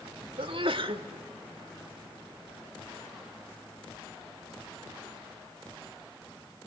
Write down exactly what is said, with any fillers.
(no speech)